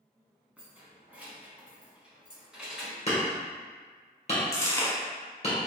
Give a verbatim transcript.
(no speech)